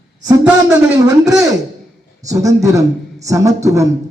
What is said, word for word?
சித்தாந்தங்களில் ஒன்று சுதந்திரம், சமத்துவம்,